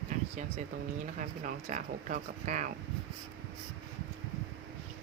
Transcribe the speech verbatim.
เขียนใส่ตรงนี้นะคะพี่น้องจ้าหกเท่ากับเก้า